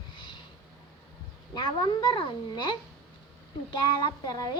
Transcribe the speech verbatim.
November ഒന്ന് കേരളപ്പിറവി